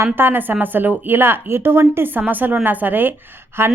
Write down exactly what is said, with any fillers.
సంతాన సమస్యలు, ఇలా ఎటువంటి సమస్యలున్నా సరే